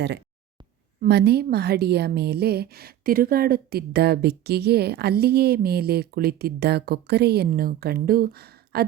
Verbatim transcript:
ಮನೆ ಮಹಡಿಯ ಮೇಲೆ ತಿರುಗಾಡುತ್ತಿದ್ದ ಬೆಕ್ಕಿಗೆ ಅಲ್ಲಿಯೇ ಮೇಲೆ ಕುಳಿತಿದ್ದ ಕೊಕ್ಕರೆಯನ್ನು ಕಂಡು